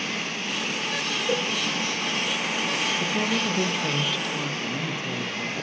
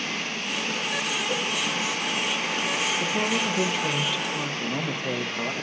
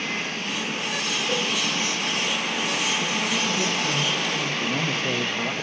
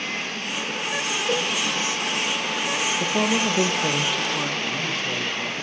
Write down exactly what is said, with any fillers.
Sesuatu yang penting,